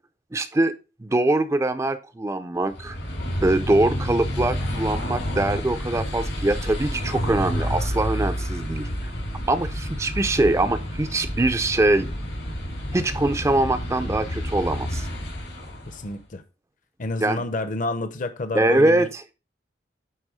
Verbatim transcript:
İşte doğru gramer kullanmak, eee, doğru kalıplar kullanmak derdi o kadar fazla ki. Ya, tabii ki çok önemli, asla önemsiz değil. Ama hiçbir şey, ama hiçbir şey hiç konuşamamaktan daha kötü olamaz. Kesinlikle. En Yani azından derdini anlatacak kadar böyle bir Evet.